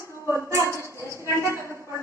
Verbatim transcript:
ಎಷ್ಟು ಅಂತ ಎಷ್ಟು ಗಂಟೆ ತೆಗೆದುಕೊಂಡು